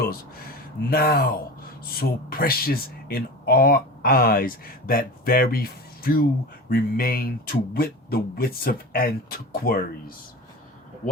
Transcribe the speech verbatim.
now so precious in our eyes that very few remain to wit the wits of antiquaries.